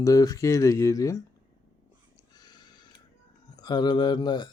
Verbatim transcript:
da öfkeyle geliyor. Aralarına